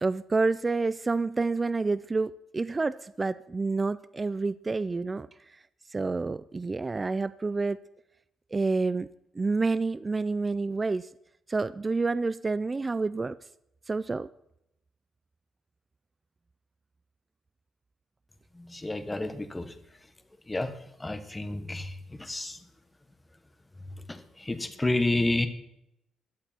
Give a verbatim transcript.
Of course, uh, sometimes when I get flu, it hurts, but not every day, you know. So yeah, I have proved um, many, many, many ways. So do you understand me how it works? So so. See, I got it because, yeah, I think it's it's pretty.